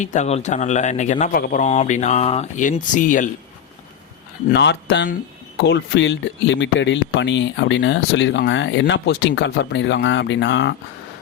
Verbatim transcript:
தகவல் சேனலில் இன்றைக்கி என்ன பார்க்க போகிறோம் அப்படின்னா, என்சிஎல் நார்த்தன் கோல்ஃபீல்டு லிமிட்டெடில் பணி அப்படின்னு சொல்லியிருக்காங்க. என்ன போஸ்டிங் கால்ஃபர் பண்ணியிருக்காங்க அப்படின்னா,